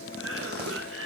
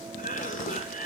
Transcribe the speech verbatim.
(no speech)